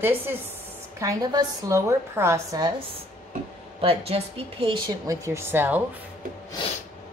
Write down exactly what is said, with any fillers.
This is kind of a slower process, but just be patient with yourself.